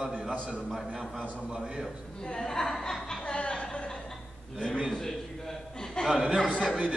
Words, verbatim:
I did. I set them back down and found somebody else. Amen. No, they never set me down.